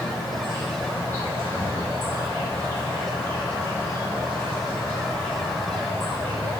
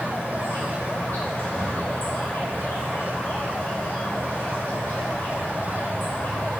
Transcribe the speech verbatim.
(no speech)